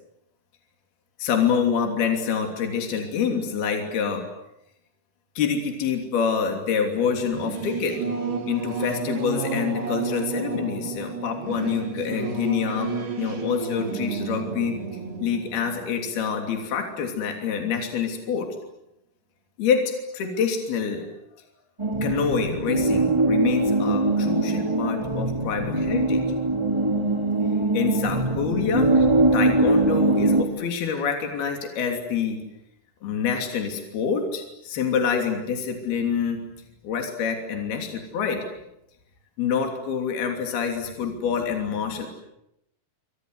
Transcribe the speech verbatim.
Some uh, blends uh, traditional games like uh, Kirikiti, uh, their version of cricket, into festivals and cultural ceremonies. Uh, Papua New Guinea, you know, also treats rugby league as its uh, de facto na- uh, national sport. Yet, traditional canoe racing remains a crucial part of tribal heritage. In South Korea, Taekwondo is officially recognized as the national sport, symbolizing discipline, respect, and national pride. North Korea emphasizes football and martial